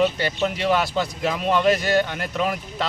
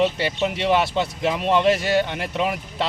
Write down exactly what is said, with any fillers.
ત્રેપન જેવા આસપાસ ગામો આવે છે અને ત્રણ